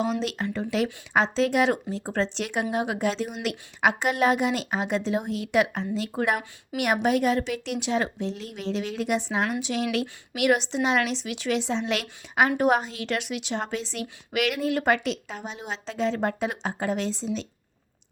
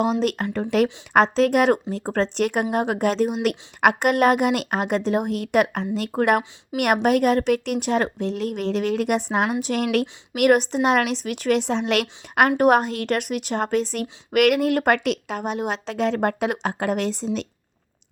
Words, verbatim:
ఉంది అంటుంటే, అత్తయ్య గారు మీకు ప్రత్యేకంగా ఒక గది ఉంది, అక్కల్లాగానే ఆ గదిలో హీటర్ అన్నీ కూడా మీ అబ్బాయి గారు పెట్టించారు, వెళ్ళి వేడివేడిగా స్నానం చేయండి, మీరు వస్తున్నారని స్విచ్ వేశానులే అంటూ ఆ హీటర్ స్విచ్ ఆపేసి వేడి నీళ్లు పట్టి టవలు అత్తగారి బట్టలు అక్కడ వేసింది.